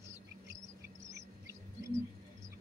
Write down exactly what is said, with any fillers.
(no speech)